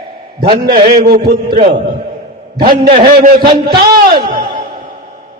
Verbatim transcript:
धन्य है वो पुत्र, धन्य है वो संतान